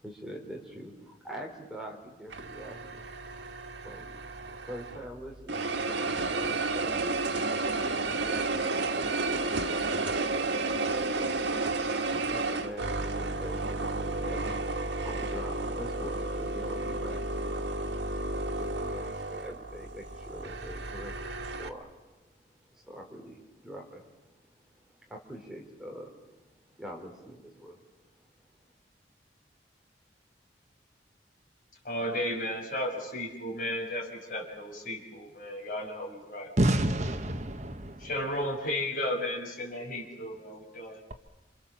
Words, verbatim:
For sure, that's true. I actually thought I'd be different after. First time listening. I appreciate uh, y'all listening as well. All day, man. Shout out to Seafood, man. Definitely tap in with Seafood, man. Y'all know how we rock. Shut a rolling ping up and send that heat through, man. We done.